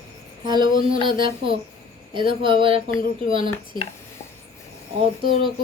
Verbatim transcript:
Hello বন্ধুরা, দেখো এ দেখো আবার এখন রুটি বানাচ্ছি। অত রকম